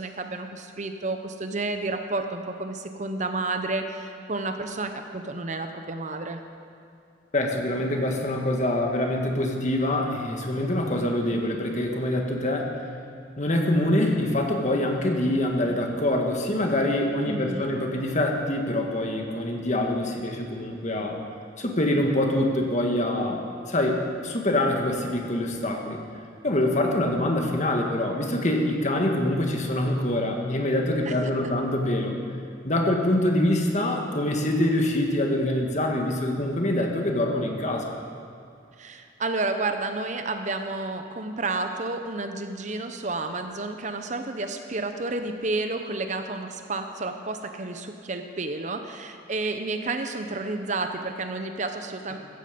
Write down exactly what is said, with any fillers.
che abbiano costruito questo genere di rapporto un po' come seconda madre con una persona che appunto non è la propria madre. Beh, sicuramente questa è una cosa veramente positiva e sicuramente una cosa lodevole, perché come hai detto te, non è comune il fatto poi anche di andare d'accordo. Sì, magari ogni persona ha Mh-mh. i propri difetti, però poi con il dialogo si riesce comunque a sopperire un po' tutto e poi a, sai, superare anche questi piccoli ostacoli. Io volevo farti una domanda finale però, visto che i cani comunque ci sono ancora e mi hai detto che perdono tanto pelo, da quel punto di vista come siete riusciti ad organizzarvi, visto che comunque mi hai detto che dormono in casa? Allora guarda, noi abbiamo comprato un aggeggino su Amazon che è una sorta di aspiratore di pelo collegato a una spazzola apposta che risucchia il pelo e i miei cani son terrorizzati perché non gli piace assolutam